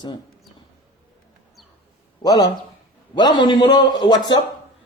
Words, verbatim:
Voilà. Voilà mon numéro WhatsApp.